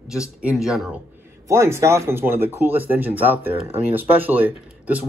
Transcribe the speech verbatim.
just in general. Flying Scotsman's one of the coolest engines out there. I mean, especially this